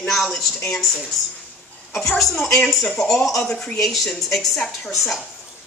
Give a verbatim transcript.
acknowledged answers. A personal answer for all other creations except herself.